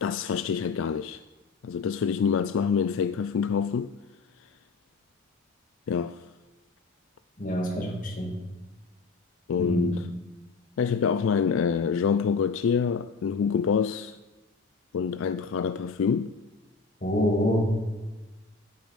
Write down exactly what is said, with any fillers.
Das verstehe ich halt gar nicht. Also das würde ich niemals machen, mir ein Fake-Parfüm kaufen. Ja, Ja, das kann ich auch verstehen. und Mhm. ja, ich habe ja auch mein äh, Jean Paul Gaultier, ein Hugo Boss und ein Prada Parfüm. Oh, oh.